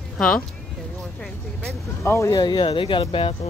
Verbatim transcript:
Huh? Yeah, you want to change to your baby? Oh, yeah, yeah. They got a bathroom.